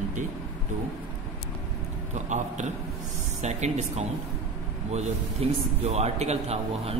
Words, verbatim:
Twenty-two. तो after second discount वो जो थिंग्स जो आर्टिकल था वो